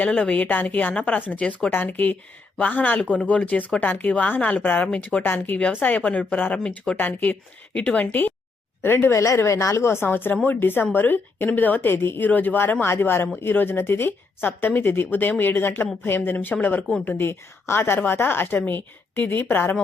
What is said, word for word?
నెలలో వేయటానికి, అన్నప్రాసన చేసుకోవటానికి, వాహనాలు కొనుగోలు చేసుకోవటానికి, వాహనాలు ప్రారంభించుకోవటానికి, వ్యవసాయ పనులు ప్రారంభించుకోవటానికి, ఇటువంటి రెండు వేల ఇరవై నాలుగవ సంవత్సరము డిసెంబరు ఎనిమిదవ తేదీ ఈ రోజు వారం ఆదివారము. ఈ రోజున తిథి సప్తమి తిథి ఉదయం ఏడు గంటల ముప్పై ఎనిమిది నిమిషముల వరకు ఉంటుంది. ఆ తర్వాత అష్టమి తిథి ప్రారంభం